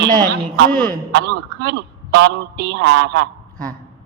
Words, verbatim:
แรกนี่คืออันมือขึ้นตอนตีหาค่ะค่ะ